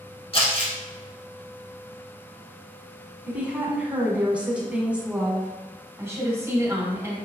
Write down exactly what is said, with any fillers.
If he hadn't heard there was such a thing as love, I should have seen it on, and